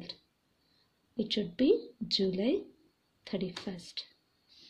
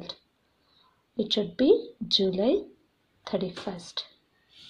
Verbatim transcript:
It should be July thirty-first.